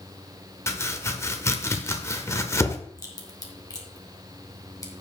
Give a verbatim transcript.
(no speech)